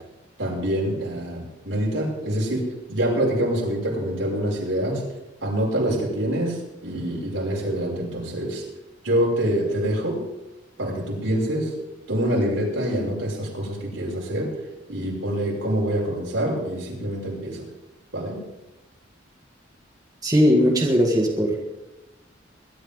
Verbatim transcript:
también uh, meditar. Es decir, ya platicamos ahorita, comenté algunas ideas, anota las que tienes y, y dale hacia adelante. Entonces, yo te, te dejo para que tú pienses, toma una libreta y anota esas cosas que quieres hacer y ponle cómo voy a comenzar y simplemente empieza, ¿vale? Sí, muchas gracias por,